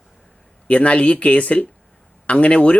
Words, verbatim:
എന്നാൽ ഈ കേസിൽ അങ്ങനെ ഒരു